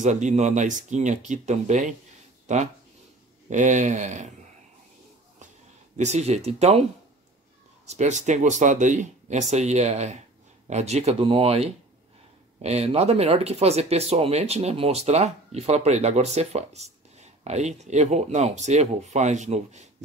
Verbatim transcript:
ali na, na esquinha aqui também, tá? É... Desse jeito. Então, espero que você tenha gostado aí. Essa aí é a dica do nó aí. É, nada melhor do que fazer pessoalmente, né? Mostrar e falar para ele, agora você faz. Aí, errou. Não, você errou, faz de novo.